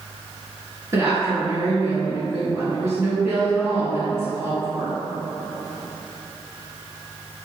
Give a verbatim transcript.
But after a merry meal and a good one, there was no bill at all when it was called for.